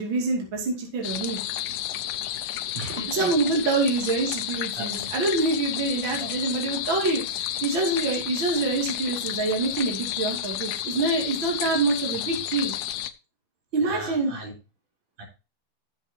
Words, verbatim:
reason the person cheated on you. Some people tell you it's your insecurities. I don't know if you've been in that situation, but they will tell you it's just your, it's just your insecurities that you're making a big deal out of it. It's not, it's not that much of a big deal. Imagine. Yeah,